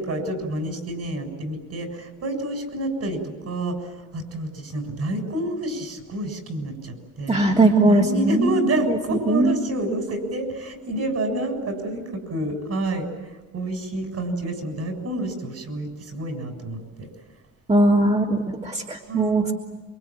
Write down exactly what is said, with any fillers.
からちょっと真似してね、やってみて、割と美味しくなったりとか、あと私なんか大根おろしすごい好きになっちゃって、ああ、大根おろし何にでもね。大根いいですおろね。しを乗せていればなんかとにかく、はい、美味しい感じがして、もう大根おろしとお醤油ってすごいなと思って。ああ、確かに。もう、